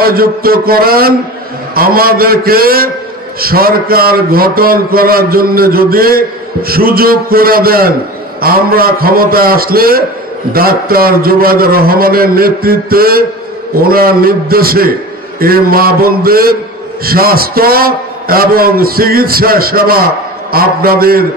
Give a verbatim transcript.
যুক্ত করেন আমাদেরকে সরকার গঠন করার জন্য যদি সুযোগ করে দেন, আমরা ক্ষমতায় আসলে ডাক্তার জুবাইদুর রহমানের নেতৃত্বে ওনার নির্দেশে এই মা বোনদের স্বাস্থ্য এবং চিকিৎসা সেবা আপনাদের